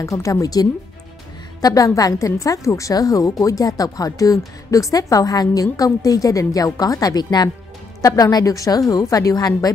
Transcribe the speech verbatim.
nghìn không trăm mười chín. Tập đoàn Vạn Thịnh Phát thuộc sở hữu của gia tộc họ Trương, được xếp vào hàng những công ty gia đình giàu có tại Việt Nam. Tập đoàn này được sở hữu và điều hành bởi